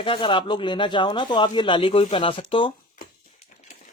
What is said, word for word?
अगर आप लोग लेना चाहो ना तो आप ये लाली को भी पहना सकते हो।